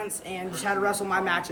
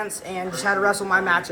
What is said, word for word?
and just had to wrestle my matches.